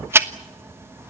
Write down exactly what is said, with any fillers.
(no speech)